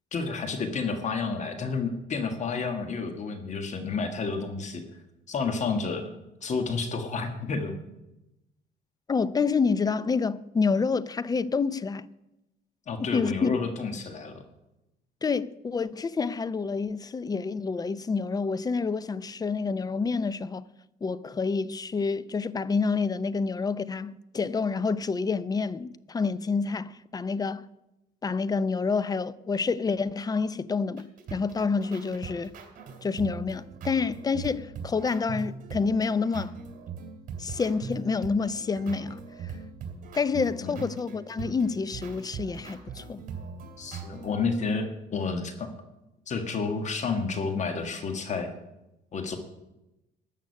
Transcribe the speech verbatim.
就是还是得变着花样来，但是变着花样又有个问题，就是你买太多东西，放着放着，所有东西都坏了。哦，但是你知道那个牛肉它可以冻起来，啊，对，比如说你，我牛肉都冻起来了。对，我之前还卤了一次，也卤了一次牛肉。我现在如果想吃那个牛肉面的时候，我可以去就是把冰箱里的那个牛肉给它解冻，然后煮一点面，烫点青菜，把那个把那个牛肉还有我是连汤一起冻的嘛，然后倒上去就是就是牛肉面了。但是但是口感当然肯定没有那么鲜甜，没有那么鲜美啊。但是凑合凑合当个应急食物吃也还不错。是我那些我上这周上周买的蔬菜，我走